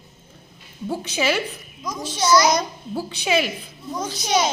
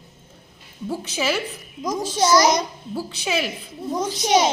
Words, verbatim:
Bookshelf. Bookshelf. Bookshelf. Bookshelf.